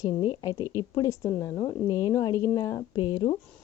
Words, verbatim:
వచ్చింది. అయితే ఇప్పుడు ఇస్తున్నాను. నేను అడిగిన పేరు